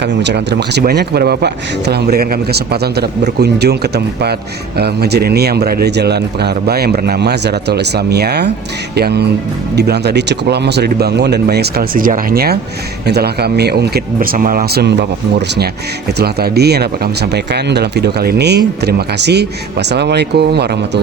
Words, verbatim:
Kami mengucapkan terima kasih banyak kepada Bapak telah memberikan kami kesempatan untuk berkunjung ke tempat uh, masjid ini yang berada di Jalan Pekanbaru yang bernama Zaratul Islamiyah, yang dibilang tadi cukup lama sudah dibangun dan banyak sekali sejarahnya yang telah kami ungkit bersama langsung Bapak pengurusnya. Itulah tadi yang dapat kami sampaikan dalam video kali ini. Terima kasih. Wassalamualaikum warahmatullahi wabarakatuh.